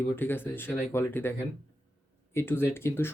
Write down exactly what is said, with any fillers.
ঠিক আছে, সেলাই কোয়ালিটি দেখেন, এ টু জেড কিন্তু